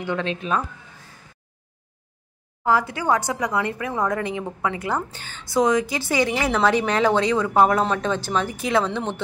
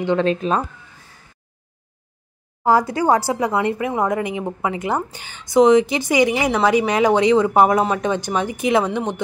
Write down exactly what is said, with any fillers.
இதோட ரேட்லாம் பார்த்துட்டு வாட்ஸ்அப்பில் கான்டெக்ட் பண்ணி உங்கள் ஆர்டரை நீங்கள் புக் பண்ணிக்கலாம். ஸோ கிட்ஸ் ஏரியா இந்த மாதிரி மேலே ஒரே ஒரு பவளம் மட்டும் வச்ச மாதிரி கீழே வந்து முத்து